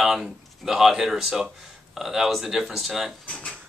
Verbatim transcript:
on the hot hitter. So uh, that was the difference tonight.